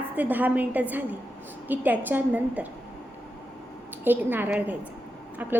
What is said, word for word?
पाच ते दहा मिनटं झाली की त्याच्यानंतर एक नारळ घ्यायचा. आपलं